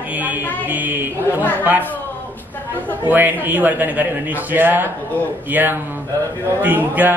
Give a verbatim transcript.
Di, di tempat W N I warga negara Indonesia yang tinggal